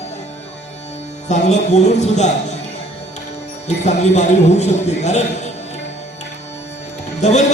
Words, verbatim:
चांगलं बोलून सुद्धा एक चांगली बारी होऊ शकते, कारण डबल